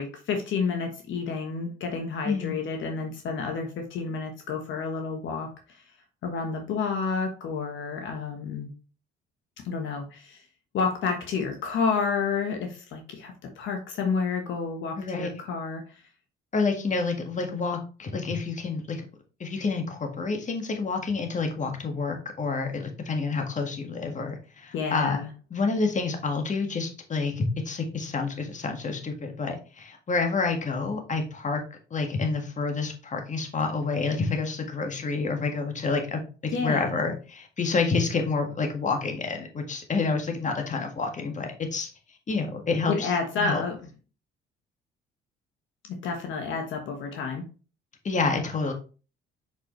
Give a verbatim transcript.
like fifteen minutes eating, getting Mhm. hydrated, and then spend the other fifteen minutes go for a little walk around the block or, um, I don't know, walk back to your car. If, like, you have to park somewhere, go walk to your Right. car. Or, like, you know, like like, walk like, if you can like, if you can incorporate things like walking into, like, walk to work or, eh, like, depending on how close you live or, uh, Yeah. one of the things I'll do just, like it's like it sounds it sounds so stupid, but wherever I go, I park, like, in the furthest parking spot away, like, if I go to the grocery or if I go to, like, a like, Yeah. wherever, be so I just get more, like, walking in, which I know it's, like, not a ton of walking, but it's you know, it It helps adds help. up. It definitely adds up over time. Yeah, it totally